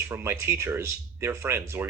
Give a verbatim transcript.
from my teachers, their friends, or